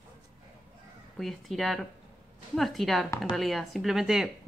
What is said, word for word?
Voy a estirar, no estirar en realidad, simplemente